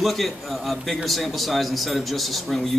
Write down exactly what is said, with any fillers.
Look at a, a bigger sample size instead of just a sprint. We